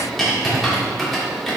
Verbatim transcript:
(no speech)